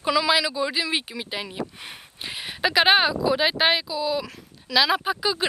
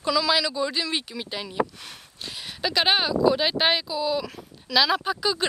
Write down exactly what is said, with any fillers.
この前のゴールデンウィークみたいに。だからこう大体こうななパックぐらい